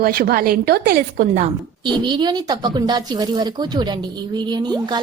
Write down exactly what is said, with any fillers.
శుభాలేంటో తెలుసుకుందాం. ఈ వీడియోని తప్పకుండా చివరి వరకు చూడండి. ఈ వీడియోని ఇంకా